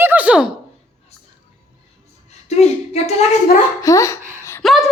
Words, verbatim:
কি করছো তুমি? গেটটা লাগাই দিবা না? হ্যাঁ